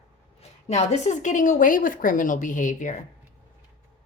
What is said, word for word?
Now, this is getting away with criminal behavior.